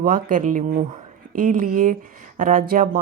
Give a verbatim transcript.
विवाह कर लूँगा। इसलिए राजा